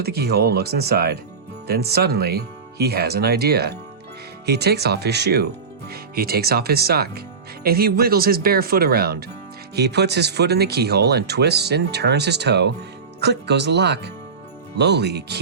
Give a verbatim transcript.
the keyhole and looks inside. Then suddenly, he has an idea. He takes off his shoe. He takes off his sock. And he wiggles his bare foot around. He puts his foot in the keyhole and twists and turns his toe. Click goes the lock. Lowly